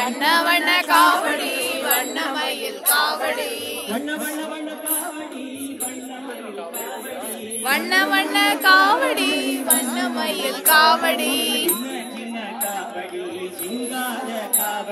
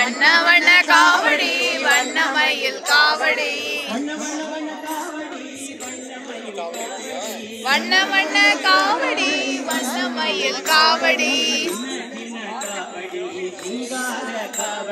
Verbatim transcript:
வண்ண வண்ண காவடி வண்ணமயில் காவடி வண்ண வண்ண காவடி வண்ணமயில் காவடி